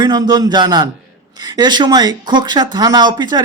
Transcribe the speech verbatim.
অভিনন্দন জানান। এ সময় খোকসা থানা অফিসার